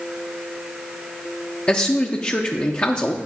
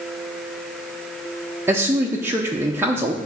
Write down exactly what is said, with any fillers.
As soon as the church was in council,